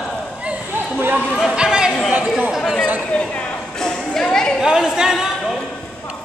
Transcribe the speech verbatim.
Come on, y'all get inside. All right. Y'all understand now?